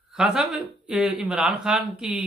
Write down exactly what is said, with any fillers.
खान साहब इमरान खान की